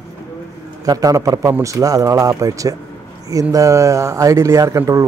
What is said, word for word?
கரெக்டான பர்ஃபார்மன்ஸ் இல்லை, அதனால் ஆஃப் ஆயிடுச்சு. இந்த ஐடியில் ஏர் கண்ட்ரோல்